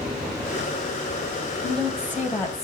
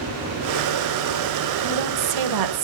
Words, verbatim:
Let's say that